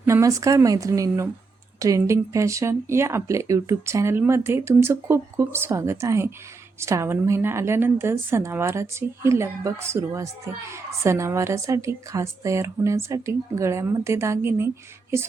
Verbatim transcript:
नमस्कार मैत्रिणींनो, trending fashion या आपल्या यूट्यूब चॅनलमध्ये तुमचं खूप खूप स्वागत आहे. श्रावण महिना आल्यानंतर सणावाराची ही लगबग सुरू असते. सणावारासाठी खास तयार होण्यासाठी गळ्यामध्ये दागिने हे